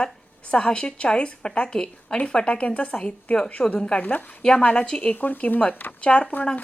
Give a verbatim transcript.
सहाशे चाळीस फटाके आणि फटाक्यांचं साहित्य शोधून काढलं। या मालाची एकूण किंमत चार पूर्णांक